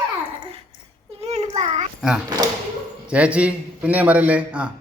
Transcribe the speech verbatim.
ആ ചേച്ചി പിന്നെയും പറയല്ലേ. ആ